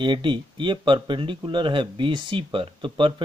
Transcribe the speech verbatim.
A D ये perpendicular है B C पर, तो